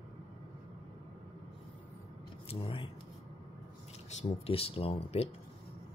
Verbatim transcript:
All right, let's move this along a bit.